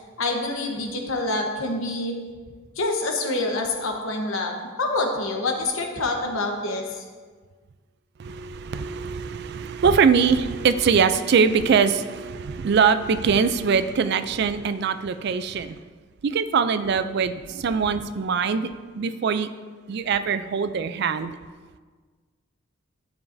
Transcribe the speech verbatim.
I believe digital love can be just as real as offline love. How about you? What is your thought about this? Well, for me, it's a yes too because love begins with connection and not location. You can fall in love with someone's mind before you, you ever hold their hand.